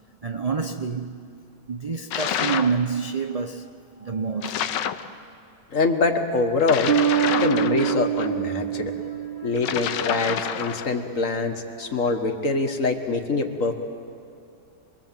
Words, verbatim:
And honestly, these tough moments shape us the most. And but overall, the memories are unmatched. Late night drives, instant plans, small victories like making a perfect